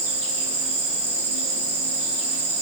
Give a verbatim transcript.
(no speech)